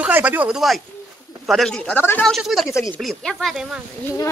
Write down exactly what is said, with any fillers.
Хай, побегал, выдувай. Подожди, тогда подожди, а он сейчас выдохнется весь, блин. Я падаю, мама.